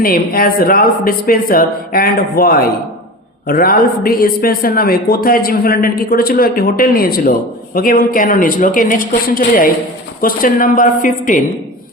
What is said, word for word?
name as Ralph Despenser and why? Ralph D Spencer নামে কোথায় Jimmy Valentine কি করেছিল? একটি হোটেল নিয়েছিল। ওকে, এবং কেন নিয়েছিল? ওকে, নেক্সট কোশ্চেন চলে যাই। Question number fifteen.